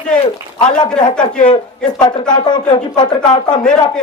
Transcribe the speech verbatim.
से अलग रह करके इस पत्रकारिता, क्योंकि पत्रकारिता मेरा